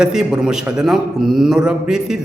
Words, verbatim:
পুনরাবৃত্তি